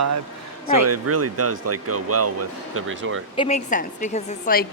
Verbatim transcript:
So right. It really does like go well with the resort. It makes sense because it's like